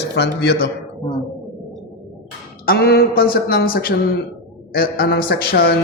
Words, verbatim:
front view to. Hmm. Ang concept ng section eh, anong section